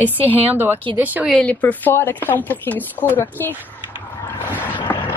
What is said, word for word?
esse handle aqui. Deixa eu ir ele por fora, que tá um pouquinho escuro aqui.